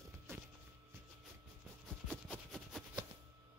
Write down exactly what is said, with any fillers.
(no speech)